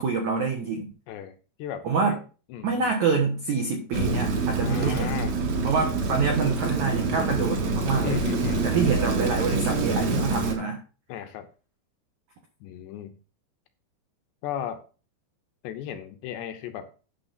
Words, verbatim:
คุยกับเราได้จริงๆเออที่แบบผมว่าไม่น่าเกินสี่สิบปีเนี่ยอาจจะมีเพราะว่าตอนนี้มันพัฒนาอย่างก้าวกระโดดมากๆเลยแต่ที่เห็นเราหลายๆบริษัท เอ ไอ ที่เขาทำนะนะครับอืมก็อย่างที่เห็น เอ ไอ คือแบบ